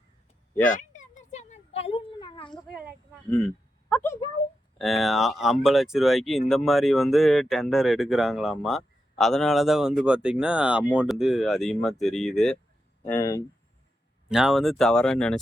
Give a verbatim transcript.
யா ம் ஐம்பது லட்ச ரூபாய்க்கு இந்த மாதிரி வந்து டெண்டர் எடுக்கிறாங்களாமா. அதனால தான் வந்து பார்த்திங்கன்னா அமௌண்ட் வந்து அதிகமாக தெரியுது. நான் வந்து தவறாக நினச்சி